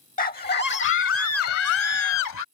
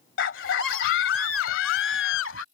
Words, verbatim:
(no speech)